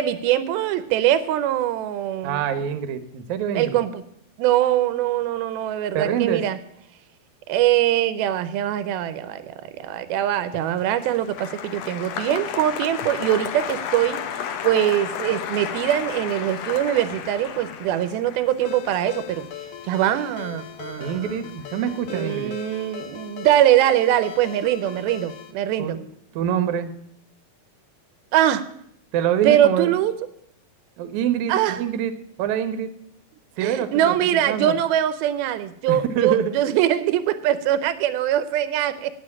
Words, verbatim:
mi tiempo, el teléfono. Ay, Ingrid, ¿en serio, Ingrid? El compu no, no, no, no, no, de verdad que mira. Eh, ya va, ya va, ya va, ya va, ya va, ya va, ya va, ya va, Brian. Lo que pasa es que yo tengo tiempo, tiempo, y ahorita que estoy, pues, metida en, en el estudio universitario, pues, a veces no tengo tiempo para eso, pero ya va. Ingrid, ¿no me escuchas, Ingrid? Mm, dale, dale, dale, pues, me rindo, me rindo, me rindo. ¿Tu, tu nombre? Ah, te lo digo. Pero tú lo... Ingrid, ah. Ingrid, hola, Ingrid. ¿Sí, no, mira, yo no veo señales. Yo, yo, yo soy el tipo de persona que no veo señales.